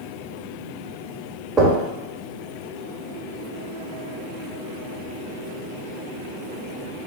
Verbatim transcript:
(no speech)